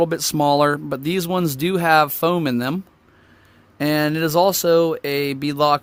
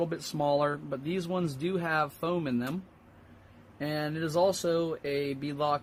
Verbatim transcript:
little bit smaller, but these ones do have foam in them. And it is also a beadlock